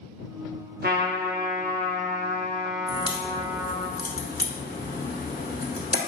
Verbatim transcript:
(no speech)